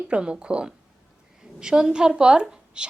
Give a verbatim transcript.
প্রমুখ। সন্ধ্যার পর